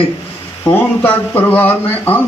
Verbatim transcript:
ਹੁਣ ਤੱਕ ਪਰਿਵਾਰ ਨੇ